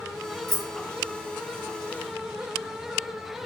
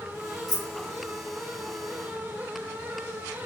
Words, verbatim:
(no speech)